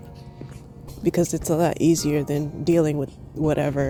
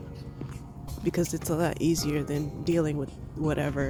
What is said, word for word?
because it's a lot easier than dealing with whatever